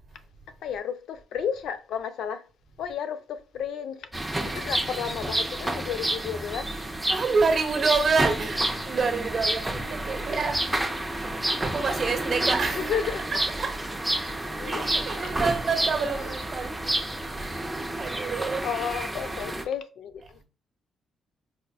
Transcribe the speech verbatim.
apa ya, Rooftop Prince ya kalau nggak salah. Oh iya, Rooftop Prince. Drakor lama banget itu kan dua ribu dua belas. Oh, dua ribu dua belas. dua ribu dua belas itu kayaknya aku masih S D kak. Nonton tak belum nonton. Oh, S M P sih.